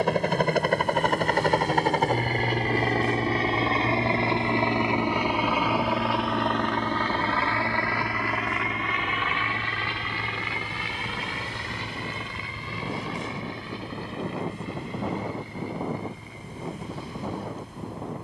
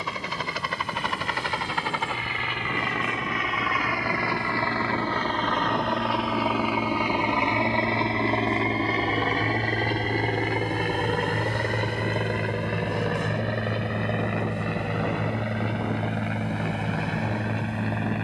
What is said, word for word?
(no speech)